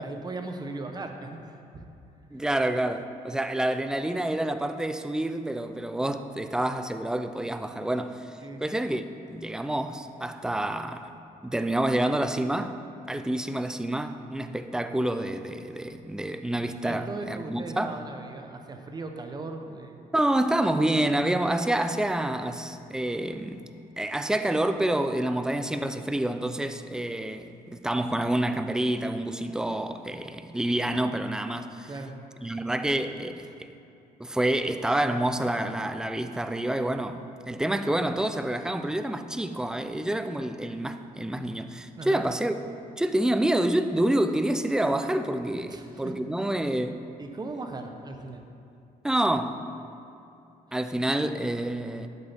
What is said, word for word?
Ahí podíamos subir y bajar, ¿no? Claro, claro. O sea, la adrenalina era la parte de subir, pero, pero vos estabas asegurado que podías bajar. Bueno, cuestión es que llegamos hasta... Terminamos llegando a la cima, altísima la cima, un espectáculo de, de, de, de una vista hermosa. ¿Hacía frío, calor? No, estábamos bien, habíamos, hacía, hacía, eh, hacía calor, pero en la montaña siempre hace frío, entonces eh, estábamos con alguna camperita, algún busito eh, liviano, pero nada más. Claro. La verdad que eh, fue, estaba hermosa la, la, la vista arriba y bueno... El tema es que, bueno, todos se relajaban, pero yo era más chico, ¿eh? Yo era como el, el, más, el más niño. Yo era paseo, yo tenía miedo, yo lo único que quería hacer era bajar porque, porque no me... ¿Y cómo bajar al final? No, al final... Eh,